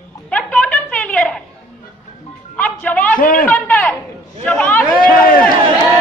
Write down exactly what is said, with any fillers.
But total failure है। अब जवाब नहीं बनता है, जवाब